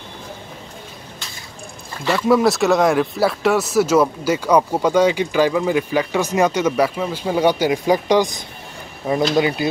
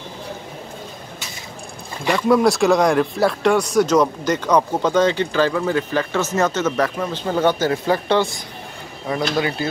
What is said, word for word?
Back में हमने इसके लगाए रिफ्लेक्टर्स, जो आप देख आपको पता है कि ड्राइवर में रिफ्लेक्टर्स नहीं आते, तो बैक में हम इसमें लगाते हैं रिफ्लेक्टर्स। एंड अंदर इंटीरियर